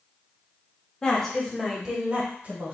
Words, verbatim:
That is my delectable